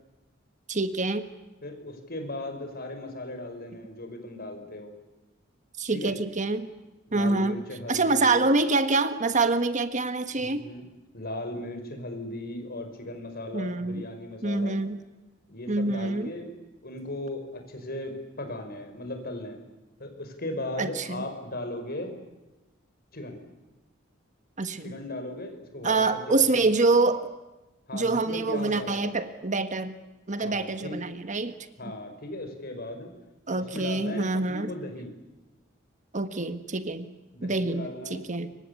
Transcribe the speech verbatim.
ठीक है। फिर उसके बाद सारे मसाले डाल देने जो भी तुम डालते हो। ठीक ठीक है है। ठीक है। हाँ लाल हाँ। मिर्च अच्छा, हल्दी। मसालों में क्या क्या, मसालों में क्या क्या आना चाहिए? हम्म, लाल मिर्च हल्दी और चिकन मसाला हम्म बिरयानी हम्म मसाला, हम्म ये सब हम्म डाल हम्म। के उनको अच्छे से पकाने हैं, मतलब तलने हैं। फिर उसके बाद अच्छा आप डालोगे चिकन। अच्छा। चिकन डालोगे, इसको अ, बॉईल करके उसमें अच्छे। जो हाँ जो हमने जिसमें भी वो आप बनाया है बैटर, मतलब हाँ बैटर जो ठीक। बनाया है, राइट? हाँ ठीक है, उसके बाद उसमें ओके। डालना है हाँ अपने हाँ। को दही। ओके। ठीक है। दही को दही। डालना है। ठीक है।